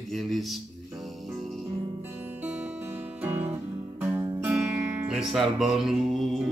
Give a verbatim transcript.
l'esprit. Mais ça le bon nous